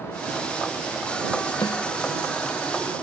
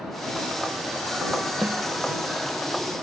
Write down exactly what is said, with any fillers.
(no speech)